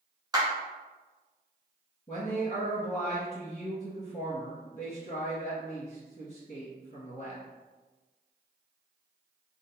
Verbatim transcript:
When they are obliged to yield to the former, they strive at least to escape from the latter.